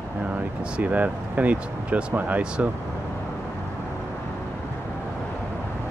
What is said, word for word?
Now you can see that I need to adjust my I S O.